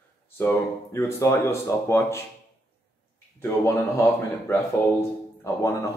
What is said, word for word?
So you would start your stopwatch, do a one and a half minute breath hold at one and a